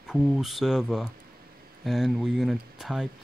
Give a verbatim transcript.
pool server, and we're gonna type